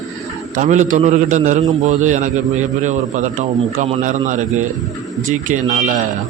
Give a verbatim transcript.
தமிழ் தொண்ணூறுக்கிட்ட நெருங்கும் போது எனக்கு மிகப்பெரிய ஒரு பதட்டம். முக்கால் மணி நேரம் தான் இருக்குது. ஜிகேனால்